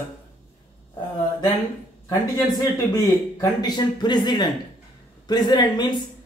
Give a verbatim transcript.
Uh, then contingency to be condition precedent. Precedent means